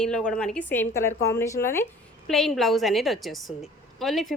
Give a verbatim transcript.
దీనిలో కూడా మనకి సేమ్ కలర్ కాంబినేషన్లోనే ప్లెయిన్ బ్లౌజ్ అనేది వచ్చేస్తుంది. ఓన్లీ